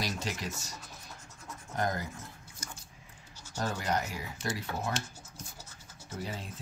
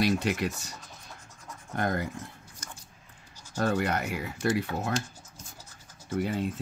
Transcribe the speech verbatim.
tickets. All right. What do we got here? thirty-four. Do we get anything?